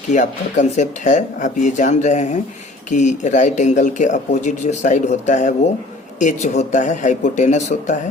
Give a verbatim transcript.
कि आपका कंसेप्ट है, आप ये जान रहे हैं कि राइट एंगल के अपोजिट जो साइड होता है वो एच होता है, हाइपोटेनस होता है।